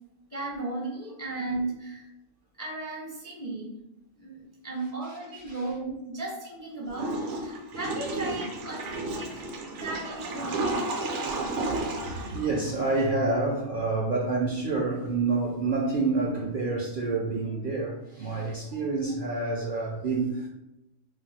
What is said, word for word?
cannoli, and arancini. Mm, I'm already glowing just thinking about it. Have you tried authentic Italian food yet? Yes, I have, uh, but I'm sure no, nothing uh, compares to being there. My experience has uh, been